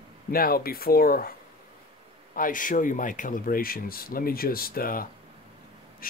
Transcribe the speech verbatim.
Now, before I show you my calibrations, let me just uh,